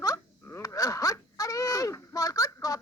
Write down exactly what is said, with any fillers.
গো? হাট! আরে মরকট